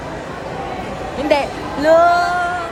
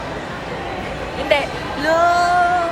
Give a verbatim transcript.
Hindi. Look!